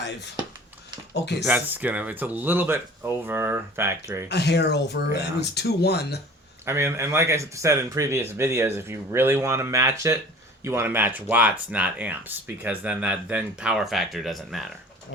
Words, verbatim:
Okay, that's so gonna. It's a little bit over factory. A hair over. Yeah. It was two one. I mean, and like I said in previous videos, if you really want to match it, you want to match watts, not amps, because then that then power factor doesn't matter.